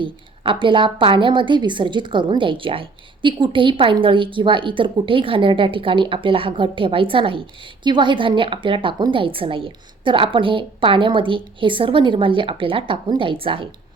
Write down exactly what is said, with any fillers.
आपल्याला पाण्यामध्ये विसर्जित करून द्यायची आहे। ती कुठेही पायंदळी किंवा इतर कुठेही घाणेरड्या ठिकाणी आपल्याला हा घट ठेवायचा नाही किंवा हे धान्य आपल्याला टाकून द्यायचं नाही आहे। तर आपण हे पाण्यामध्ये हे सर्व निर्माल्य आपल्याला टाकून द्यायचं आहे।